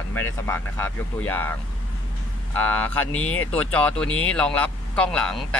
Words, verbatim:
ไม่ได้สมัครนะครับยกตัวอย่างอ่าคันนี้ตัวจอตัวนี้รองรับกล้องหลังแต่